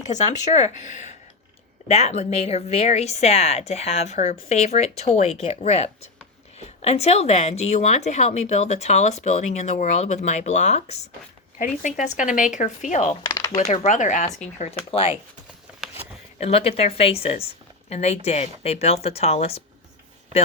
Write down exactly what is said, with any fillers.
because I'm sure that would made her very sad to have her favorite toy get ripped. Until then, do you want to help me build the tallest building in the world with my blocks? How do you think that's going to make her feel with her brother asking her to play? And look at their faces. And they did. They built the tallest